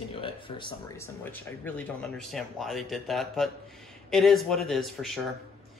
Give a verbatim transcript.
continue it for some reason, which I really don't understand why they did that, but it is what it is for sure.